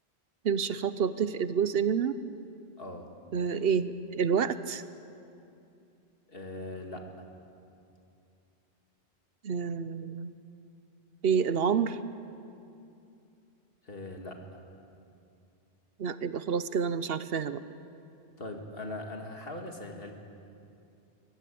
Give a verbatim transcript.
تمشي خطوة بتفقد جزء منها؟ آآ إيه، الوقت؟ آآ لأ. آآ إيه، العُمر؟ آآ لأ. لأ، يبقى خلاص كده أنا مش عارفاها بقى. طيب أنا أنا هاحاول أسهّلها لِك.